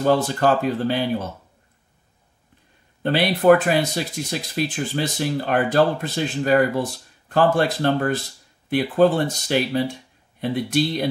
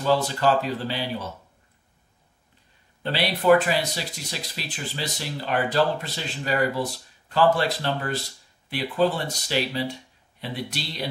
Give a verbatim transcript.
as well as a copy of the manual. The main Fortran sixty-six features missing are double precision variables, complex numbers, the equivalence statement, and the D and